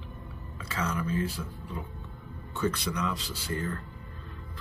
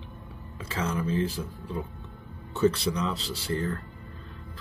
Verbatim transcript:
economies. A little quick synopsis here.